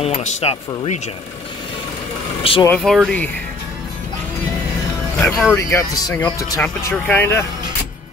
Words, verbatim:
I want to stop for a regen. So I've already I've already got this thing up to temperature kinda.